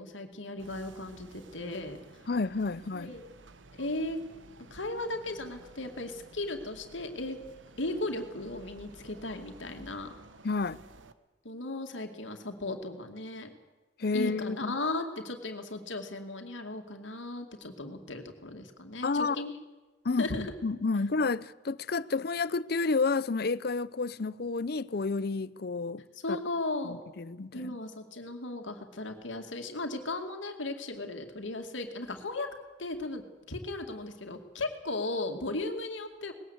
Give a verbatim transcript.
最近やりがいを感じてて、はいはいはい。えー、会話だけじゃなくてやっぱりスキルとしてえ英語力を身につけたいみたいなはい。のの最近はサポートがねいいかへえ。なーってちょっと今そっちを専門にやろうかなーってちょっと思ってるところですかね。直あ近。あ、うんうんうんうん。じゃあ、どっちかって翻訳っていうよりは、その英会話講師の方に、こう、より、こう、が向けてるみそう、たいな。今はそっちの方が働きやすいし、まあ時間もね、フレキシブルで取りやすいって、なんか翻訳って多分経験あると思うんですけど、結構ボリュームによって